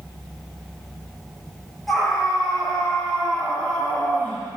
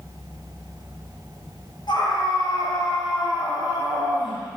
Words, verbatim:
(no speech)